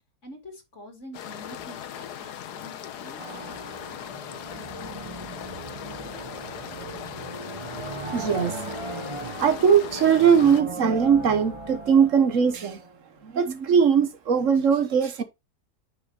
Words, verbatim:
and it is causing Yes, I think children need silent time to think and reason, but screens overload their senses.